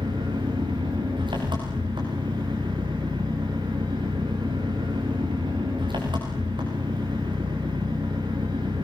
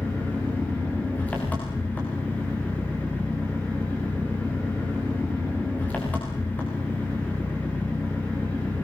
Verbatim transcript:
(no speech)